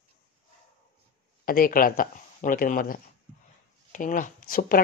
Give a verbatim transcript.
அதே கலர் தான் உங்களுக்கு இது மாதிரி தான். ஓகேங்களா? சூப்பராக